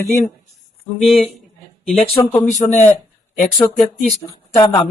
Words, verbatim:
সেদিন তুমি ইলেকশন কমিশনে একশো তেত্রিশটা নাম